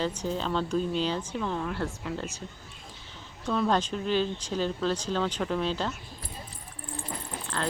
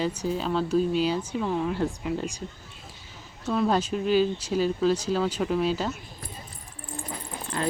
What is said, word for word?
আছে, আমার দুই মেয়ে আছে এবং আমার হাজব্যান্ড আছে। তো আমার ভাসুরের ছেলের কোলে ছিল আমার ছোটো মেয়েটা। আর